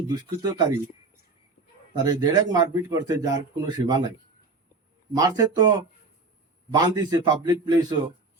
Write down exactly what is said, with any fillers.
দুষ্কৃতকারী তারে দেড়েক মারপিট করতে যার কোনো সীমা নাই। মারছে তো বাঁধিছে পাবলিক প্লেসও,